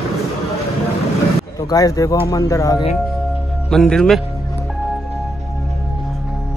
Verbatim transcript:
तो गाइस देखो हम अंदर आ गए मंदिर में।